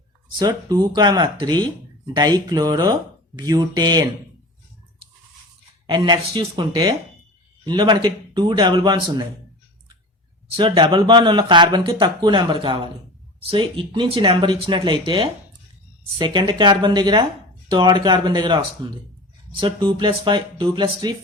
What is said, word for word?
So two comma three డైక్లోరోబ్యూటేన్. And next చూసుకుంటే ఇందులో మనకి టూ డబుల్ బాండ్స్ ఉన్నాయి. సో డబుల్ బాండ్ ఉన్న కార్బన్కి తక్కువ నెంబర్ కావాలి. సో ఇటు నుంచి నెంబర్ ఇచ్చినట్లయితే సెకండ్ కార్బన్ దగ్గర థర్డ్ కార్బన్ దగ్గర వస్తుంది. So two plus five two plus three